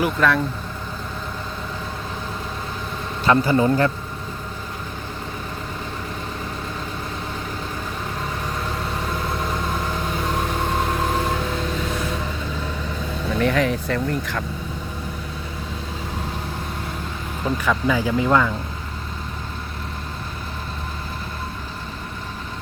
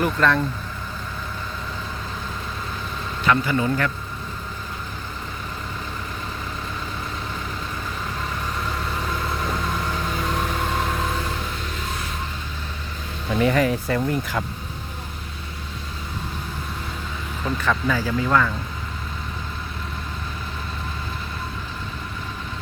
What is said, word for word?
ลูกรังทำถนนครับวันนี้ให้แซมวิ่งขับคนขับน่าจะไม่ว่าง